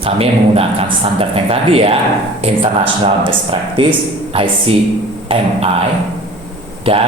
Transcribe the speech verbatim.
Kami menggunakan standar yang tadi ya, International Best Practice I C M I dan